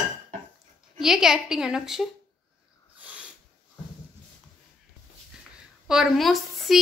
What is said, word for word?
ये क्या एक्टिंग है नक्श? और मौसी